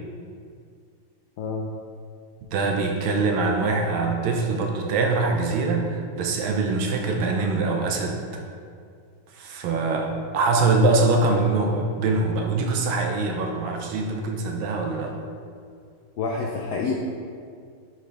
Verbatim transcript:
اه. ده بيتكلم عن واحد، عن طفل برضه تاه راح جزيرة، بس قابل مش فاكر بقى نمر أو أسد. فحصلت بقى صداقة منهم بينهم بقى، ودي قصة حقيقية برضه، معرفش دي انت ممكن تصدقها ولا لأ. واحد في الحقيقة.